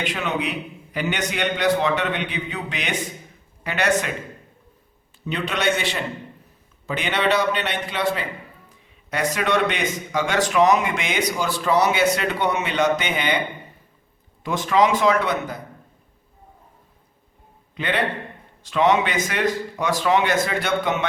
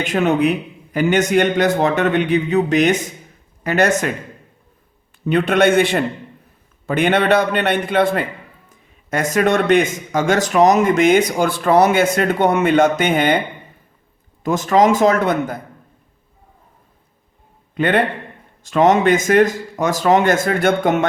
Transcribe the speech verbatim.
Reaction होगी N A C L plus water will give you base and acid, neutralisation पढ़िए ना बेटा अपने नाइन्थ क्लास में। एसिड और बेस, अगर स्ट्रॉन्ग बेस और स्ट्रॉन्ग एसिड को हम मिलाते हैं तो स्ट्रॉन्ग सॉल्ट बनता है। क्लियर है? स्ट्रॉन्ग बेसिस और स्ट्रॉन्ग एसिड जब कंबाइन